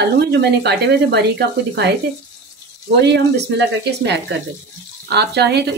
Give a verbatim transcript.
आलू हैं जो मैंने काटे हुए थे बारीक आपको दिखाए थे, वही हम बिस्मिल्लाह करके इसमें ऐड कर देते हैं। आप चाहें तो